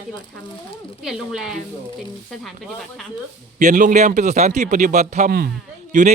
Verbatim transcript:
ปฏิบัติธรรมค่ะเปลี่ยนโรงแรมเป็นสถานปฏิบัติธรรมเปลี่ยนโรงแรมเป็นสถานที่ปฏิบัติธรรมอยู่ใน